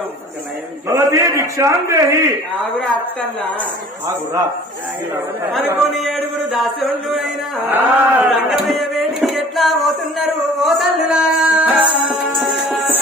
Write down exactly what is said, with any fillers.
భవతి భిక్షాందేహి ఆగురా అత్తన్నా ఆగురా అనుకోని ఏడుగురు దాసులు అయినా రంగమయ్య వేడికి ఎట్లా పోతున్నారు ఓ తల్లులా